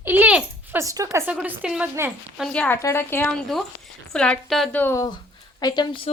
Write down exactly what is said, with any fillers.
ಇಲ್ಲಿ ಫಸ್ಟು ಕಸ ಗುಡಿಸ್ತೀನಿ ಮಗನೇ. ಅವನಿಗೆ ಆಟ ಆಡೋಕ್ಕೆ ಅವನದು ಫುಲ್ ಆಟದ್ದು ಐಟಮ್ಸು